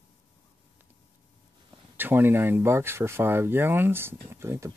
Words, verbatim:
twenty-nine bucks for five gallons. I think the